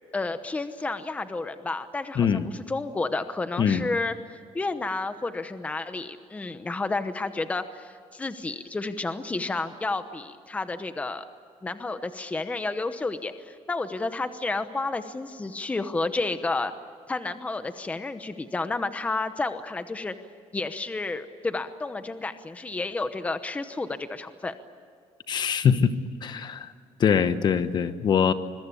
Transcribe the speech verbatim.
呃，偏向亚洲人吧，但是好像不是嗯中国的，可能嗯是越南或者是哪里，嗯，然后但是她觉得自己就是整体上要比她的这个男朋友的前任要优秀一点。那我觉得她既然花了心思去和这个她男朋友的前任去比较，那么她在我看来就是也是对吧，动了真感情，是也有这个吃醋的这个成分。对对对，我